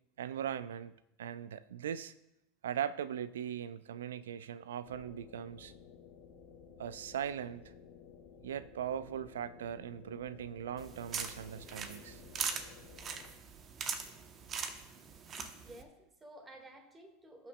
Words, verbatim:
environment, and this adaptability in communication often becomes a silent yet powerful factor in preventing long term misunderstandings. Yes, so adapting to